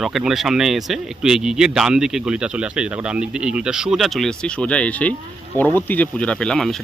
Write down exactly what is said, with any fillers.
Rocket মোড়ের সামনে এসে একটু এগিয়ে গিয়ে ডান দিকে গলিটা চলে আসলে, দেখো ডান দিক দিয়ে এই গলিটা সোজা চলে এসেছি। সোজা এসেই পরবর্তী যে পুজোটা পেলাম আমি